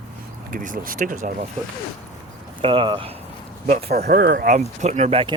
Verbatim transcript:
Get these little stickers out of my foot. Uh, but for her, I'm putting her back in.